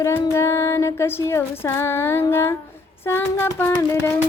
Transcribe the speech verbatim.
पांडुरंगा नकशी येऊ सांगा सांगा पांडुरंगा.